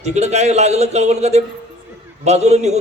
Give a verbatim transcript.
तिकडं काय लागलं कळवण का ते बाजूला निघून